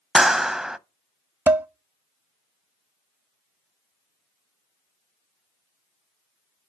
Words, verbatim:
(no speech)